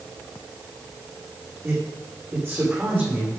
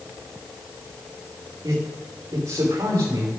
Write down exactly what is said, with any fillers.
It, it surprised me